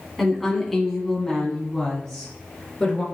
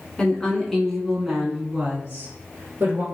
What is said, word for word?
An unamiable man he was, but